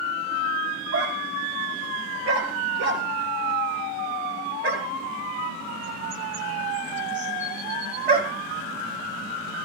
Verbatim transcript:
(no speech)